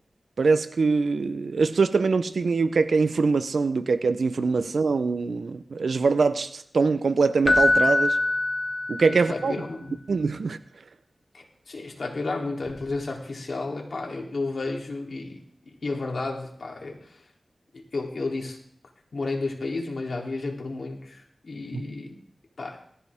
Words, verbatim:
Parece que as pessoas também não distinguem o que é que é informação do que é que é desinformação. As verdades estão completamente alteradas. O que é que é Está a verdade? piorar. No fundo. Sim, isto está a piorar muito. A inteligência artificial, epá, eu, eu vejo e, e a verdade, epá, eu, eu, eu disse que morei em dois países, mas já viajei por muitos e, pá,